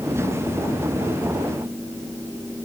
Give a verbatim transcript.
(no speech)